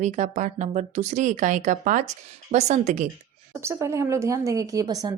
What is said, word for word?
का पाठ नंबर दूसरी इकाई का पाँच बसंत गीत। सबसे पहले हम लोग ध्यान देंगे कि ये बसंत